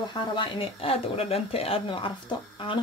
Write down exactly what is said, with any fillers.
waxaan rabaa inay aad u dhadhantay aadna u carafto